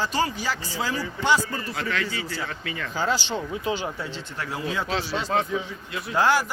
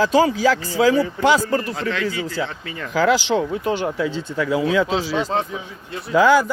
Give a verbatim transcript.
О том, я к своему Нет, паспорту приблизился. От меня. Хорошо, вы тоже отойдите тогда. Вот У меня тоже есть. Держите, держите. Да, да.